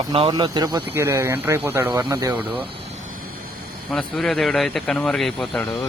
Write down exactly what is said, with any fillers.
Half an అవర్లో తిరుపతికి enter అయిపోతాడు వర్ణదేవుడు. మన సూర్యదేవుడు అయితే కనుమరుగైపోతాడు.